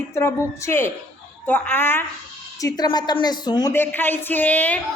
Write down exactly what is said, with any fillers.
ચિત્ર બુક છે. તો આ ચિત્રમાં તમને શું દેખાય છે?